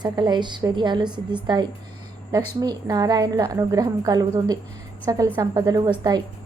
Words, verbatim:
సకల ఐశ్వర్యాలు సిద్ధిస్తాయి. లక్ష్మీ నారాయణుల అనుగ్రహం కలుగుతుంది. సకల సంపదలు వస్తాయి.